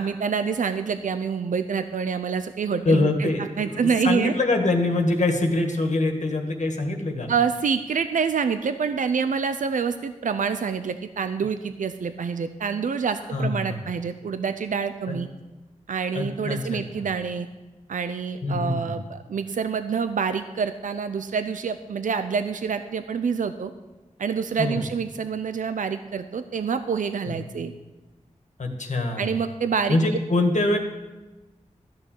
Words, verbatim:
आम्ही त्यांना आधी सांगितलं, की आम्ही मुंबईत राहतो आणि आम्हाला असं काही हॉटेल हं, हं. वगैरे टाकायचं ते नाहीये. सांगितलं का त्यांनी म्हणजे काही सिक्रेट्स वगैरे त्याच्यातले काही सांगितले का? अ, सिक्रेट नाही सांगितले, पण त्यांनी आम्हाला असं व्यवस्थित प्रमाण सांगितलं, की तांदूळ किती असले पाहिजेत. तांदूळ जास्त हां, प्रमाणात हां. पाहिजेत, उडदाची डाळ कमी अच्छा. आणि अच्छा, थोडेसे अच्छा, मेथी अच्छा. दाणे आणि हं, अ, हं, हं. मिक्सरमधनं बारीक करताना दुसऱ्या दिवशी म्हणजे आदल्या दिवशी रात्री आपण भिजवतो आणि दुसऱ्या हो, दिवशी हो. मिक्सरमधनं जेव्हा बारीक करतो, तेव्हा पोहे हं. घालायचे. अच्छा. आणि मग ते बारीक म्हणजे के कोणत्या वेळे